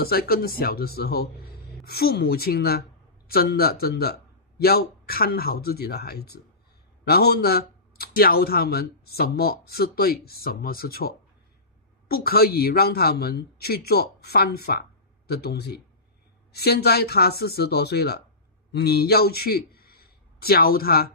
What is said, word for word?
在更小的时候，父母亲呢，真的真的要看好自己的孩子，然后呢，教他们什么是对，什么是错，不可以让他们去做犯法的东西。现在他四十多岁了，你要去教他